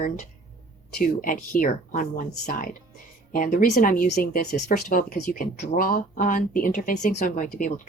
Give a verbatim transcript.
learned to adhere on one side. And the reason I'm using this is, first of all, because you can draw on the interfacing, so I'm going to be able to